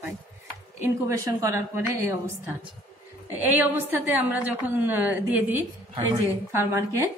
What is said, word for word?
হয়। ইনকুবেশন করার পরে এই অবস্থা, এই অবস্থাতে আমরা যখন দিয়ে দিই এই যে ফার্মারকে